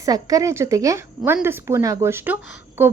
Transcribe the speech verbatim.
ಸಕ್ಕರೆ ಜೊತೆಗೆ ಒಂದು ಸ್ಪೂನ್ ಆಗುವಷ್ಟು ಕೊಬ್ಬರಿ